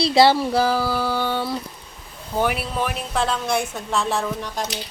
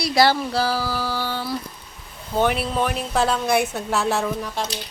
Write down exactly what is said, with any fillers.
Gam-gam. Morning morning pa lang guys, naglalaro na kami.